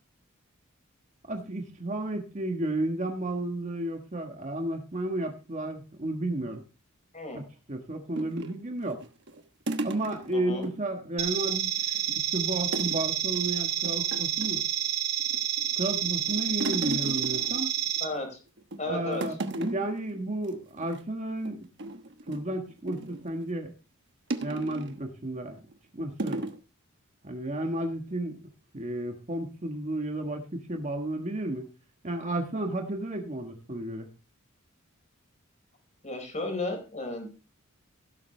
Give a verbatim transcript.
Artık istifa mı etti, görevinden mi alındı yoksa anlaşmayı mı yaptılar onu bilmiyorum. Hı. Açıkçası o konuda bir bilgim yok. Ama e, mesela Real Madrid işte bu hafta Barcelona'ya Kral Kupası mı? Kral Kupası'nda yenildi yanılmıyorsam. Evet. Evet, ee, evet. Yani bu Arsenal'ın turdan çıkması sence Real Madrid maçında çıkması hani Real Madrid'in e, formsuzluğu ya da başka bir şeye bağlanabilir mi? Yani Arsenal hak ederek mi orada sana göre? Ya şöyle e,